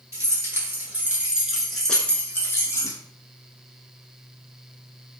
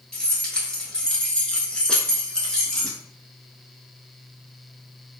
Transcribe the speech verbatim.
(no speech)